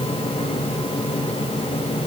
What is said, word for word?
(no speech)